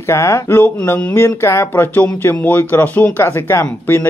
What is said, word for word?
cá lục nâng miên cáประชุมเจมวยกระทรวงเกษตรกรรมเป็น